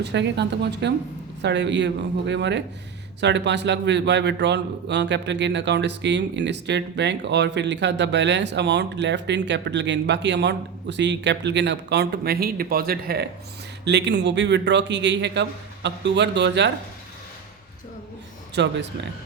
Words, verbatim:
कुछ रह गया, कहाँ तक पहुँच गए हम, साढ़े ये हो गए हमारे साढ़े पाँच lakh bye withdrawal capital gain account scheme in state bank, और फिर लिखा the balance amount left in capital gain, बाकी अमाउंट उसी कैपिटल गेन अकाउंट में ही डिपॉजिट है, लेकिन वो भी विड्रॉ की गई है कब, अक्टूबर दो हज़ार चौबीस में।